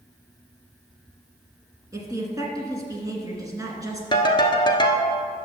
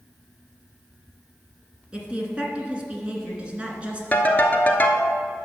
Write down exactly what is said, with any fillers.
If the effect of his behavior does not justify